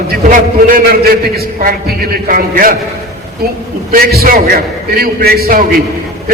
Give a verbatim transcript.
जितना तूने एनर्जेटिक क्रांति के लिए काम किया, तू उपेक्षा हो गया, तेरी उपेक्षा होगी।